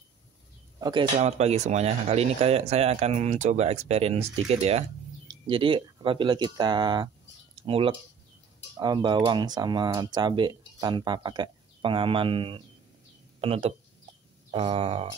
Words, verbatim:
Oke, selamat pagi semuanya. Kali ini kayak saya akan mencoba experience sedikit ya. Jadi apabila kita ngulek uh, bawang sama cabai tanpa pakai pengaman penutup uh,